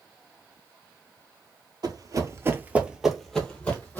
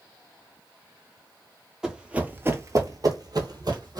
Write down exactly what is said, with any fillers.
(no speech)